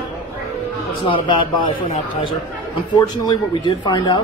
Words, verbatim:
That's not a bad buy for an appetizer. Unfortunately, what we did find out